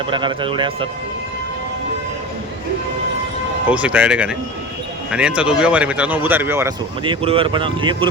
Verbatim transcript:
प्रकारच्या जोड्या असतात पाहू शकता या ठिकाणी. आणि यांचा जो व्यवहार आहे मित्रांनो उधार व्यवहार असतो, म्हणजे एक रुपयावर पण एक रुपये